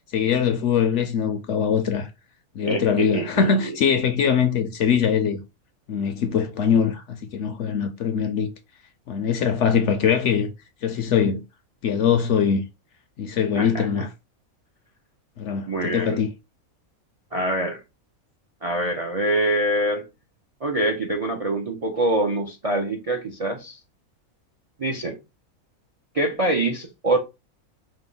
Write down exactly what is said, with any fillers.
seguidor del fútbol inglés y no buscaba otra, de otra liga. Sí, efectivamente, el Sevilla es de un equipo español, así que no juega en la Premier League. Bueno, ese era fácil para que veas que yo sí soy piadoso y, y soy buenista en la. Ahora, Muy te toca a bien. ti. A ver, a ver, a ver. Ok, aquí tengo una pregunta un poco nostálgica, quizás. Dice, ¿qué país, o-